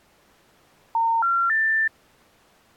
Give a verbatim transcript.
(no speech)